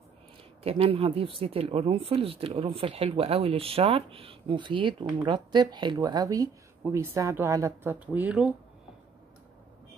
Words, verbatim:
كمان هضيف زيت القرنفل. زيت القرنفل حلو قوي للشعر، مفيد ومرطب، حلو قوي وبيساعده على تطويله.